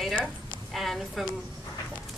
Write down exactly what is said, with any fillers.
And from